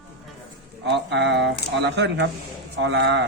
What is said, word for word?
ออลาเคิลครับออลา